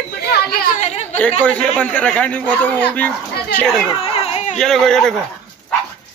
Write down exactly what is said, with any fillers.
एक को इसलिए बंद कर रखा है, नहीं वो तो वो भी ये देखो ये देखो ये देखो